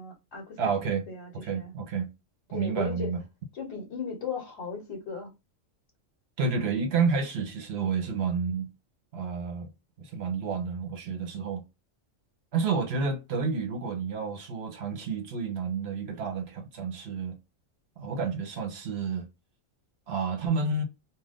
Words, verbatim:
阿克萨啊，OK 斯杯啊这 OK 些，OK，我对，明白，我明白。我觉得这就比英语多了好几个。对对对，一刚开始其实我也是蛮啊、也是蛮乱的，我学的时候。但是我觉得德语，如果你要说长期最难的一个大的挑战是，啊我感觉算是啊、他们